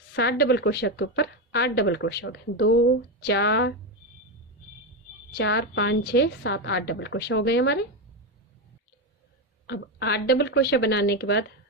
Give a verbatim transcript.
सात double crochet के ऊपर आठ डबल क्रोशिया हो गए, दो चार चार पाँच छः सात आठ डबल क्रोशिया हो गए हमारे। अब आठ डबल क्रोशिया बनाने के बाद